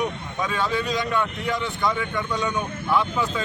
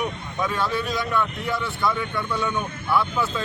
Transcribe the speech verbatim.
మరి అదేవిధంగా టీఆర్ఎస్ కార్యకర్తలను ఆత్మస్థైర్యం